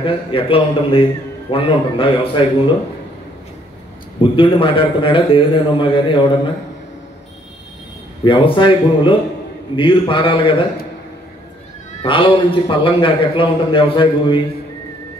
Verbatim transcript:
ఎట్లా ఉంటుంది? కొండ ఉంటుందా వ్యవసాయ భూమిలో? బుద్ధుడిని మాట్లాడుతున్నాడా దేవునేనమ్మా కానీ ఎవడన్నా? వ్యవసాయ భూమిలో నీరు పారాలి కదా, కాలువ నుంచి పల్లం కాక ఎట్లా ఉంటుంది వ్యవసాయ భూమి?